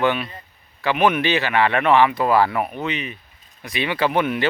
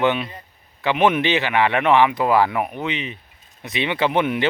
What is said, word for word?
เบิ่งกระมุ่นดีขนาดแล้วเนาะหามตัวหวานเนาะอุ้ยสีมันกระมุ่นเดี๋ยว